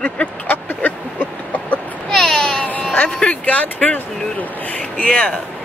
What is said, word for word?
I forgot there's noodles. I forgot there's noodles. Yeah.